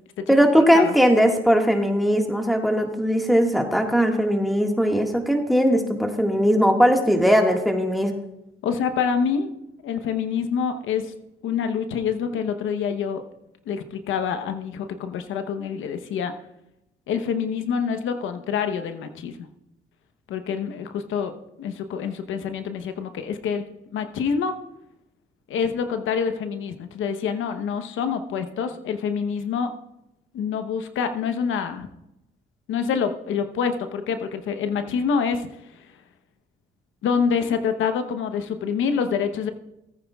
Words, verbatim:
este tipo Pero de tú qué cosas. entiendes por feminismo, o sea, cuando tú dices atacan al feminismo y eso, ¿qué entiendes tú por feminismo? ¿O cuál es tu idea del feminismo? O sea, para mí el feminismo es una lucha y es lo que el otro día yo le explicaba a mi hijo que conversaba con él y le decía, el feminismo no es lo contrario del machismo, porque él justo en su, en su pensamiento me decía como que es que el machismo es lo contrario del feminismo. Entonces le decía, no, no son opuestos, el feminismo no busca, no es una, no es el, el opuesto, ¿por qué? Porque el, el machismo es donde se ha tratado como de suprimir los derechos de